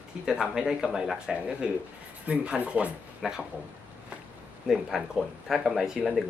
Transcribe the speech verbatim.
ที่จะทำให้ได้กำไรหลักแสนก็คือ หนึ่งพัน คนนะครับผม หนึ่งพัน คนถ้ากำไรชิ้นละหนึ่ง